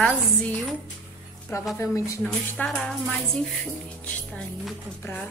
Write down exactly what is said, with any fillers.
Vazio, provavelmente não estará, mas enfim, a gente tá indo comprar